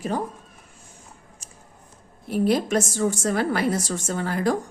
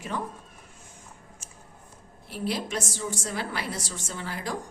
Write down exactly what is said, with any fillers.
இங்கே plus root seven minus root seven ஆகிடும்.